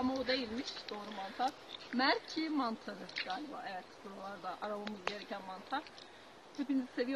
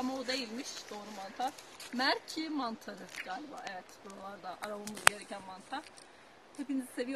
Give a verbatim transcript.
Ama o değilmiş. Doğru mantar. Merci mantarı galiba. Evet. Buralarda aramamız gereken mantar. Hepinizi seviyorum.